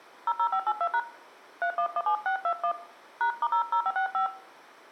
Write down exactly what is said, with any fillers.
(no speech)